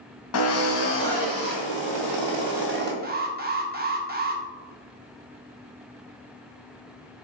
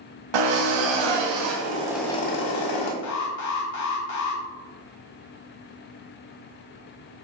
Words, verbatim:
(no speech)